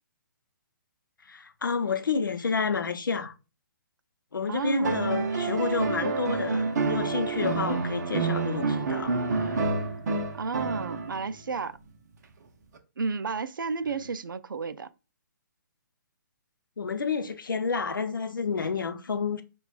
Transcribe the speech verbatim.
啊，我的地点是在马来西亚，我们这边啊。的食物就蛮多的，你有兴趣的话，我可以介绍给你知道。啊，马来西亚，嗯，马来西亚那边是什么口味的？我们这边也是偏辣，但是它是南洋风